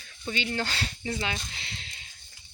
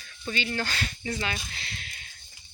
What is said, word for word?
повільно, не знаю.